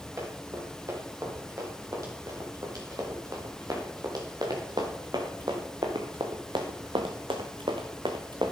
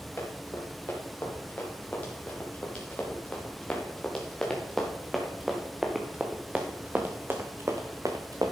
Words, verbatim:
(no speech)